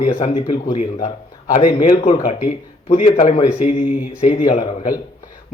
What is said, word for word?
சந்திப்பில் கூறியிருந்தார். அதை மேற்கோள் காட்டி புதிய தலைமுறை செய்தி செய்தியாளர் அவர்கள்